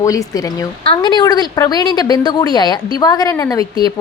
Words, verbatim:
Police തിരഞ്ഞു. അങ്ങനെ ഒടുവിൽ പ്രവീണിന്റെ ബന്ധു കൂടിയായ ദിവാകരൻ എന്ന വ്യക്തിയെ